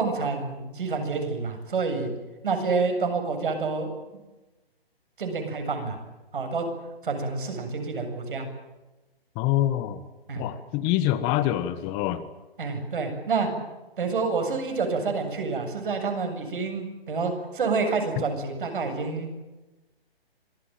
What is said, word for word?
共产集团解体嘛，所以那些东欧国家都渐渐开放了，哦，都转成市场经济的国家。哦，哇，是一九八九的时候。哎，对，那等于说我是一九九三年去的，是在他们已经等于说社会开始转型，大概已经